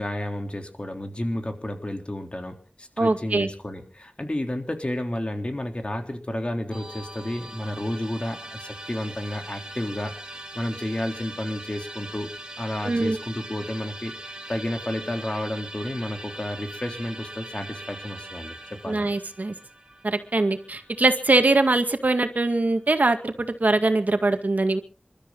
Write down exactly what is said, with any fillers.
వ్యాయామం చేసుకోవడము, జిమ్‌కి అప్పుడప్పుడు ఎళ్తూ ఉంటాను. Stretching okay. చేసుకొని. అంటే ఇదంతా చేయడం వల్ల అండి మనకి రాత్రి త్వరగా నిద్రొచ్చేస్తది. మన రోజు గూడా శక్తివంతంగా, యాక్టివ్‌గా మనం చేయాల్సిన పనులు చేసుకుంటూ, అలా హ్మ్. చేసుకుంటూ పోతే మనకి తగిన ఫలితాలు రావడంతోని మనకొక రిఫ్రెష్‌మెంట్ ఒస్తది. సాటిస్ఫాక్షన్ ఒస్తదండి చెప్పాలంటే. నైస్. నైస్. కరెక్టే అండి. ఇట్లా శరీరం అలసిపోయినట్టుంటే రాత్రి పూట త్వరగా నిద్ర పడుతుందని.